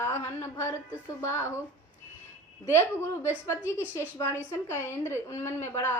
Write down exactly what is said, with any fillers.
वाहन भरत सुबाहो। देवगुरु बृहस्पति जी की शेष वाणी सुनकर इंद्र उन मन में बड़ा